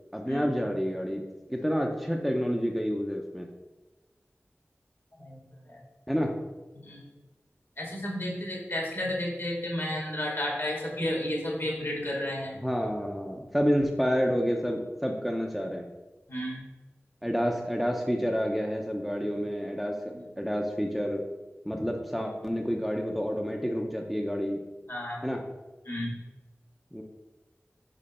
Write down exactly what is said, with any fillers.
अपने आप जा रही है गाड़ी। कितना अच्छा टेक्नोलॉजी का यूज है उसमें, हाँ, ये तो है। है ना। ऐसे सब देखते देखते टेस्ला का देखते देखते महिंद्रा टाटा ये सब भी ये सब भी अपग्रेड कर रहे हैं। हाँ, सब इंस्पायर्ड हो गए, सब सब करना चाह रहे हैं। हम्म। एडास एडास फीचर आ गया है सब गाड़ियों में। एडास एडास फीचर मतलब सामने कोई गाड़ी हो तो ऑटोमेटिक रुक जाती है गाड़ी, हाँ। है ना। हम्म।